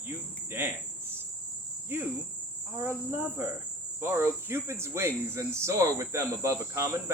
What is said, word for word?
You dance. You are a lover. Borrow Cupid's wings and soar with them above a common